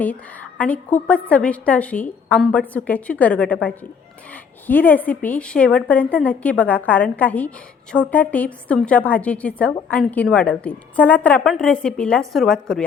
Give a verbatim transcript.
आणि खूपच चविष्ट अशी आंबट चुक्याची गरगट भाजी। ही रेसिपी शेवटपर्यंत नक्की बघा, कारण काही छोट्या टिप्स तुमच्या भाजीची चव आणखीन वाढवतील। चला तर आपण रेसिपीला सुरुवात करूया।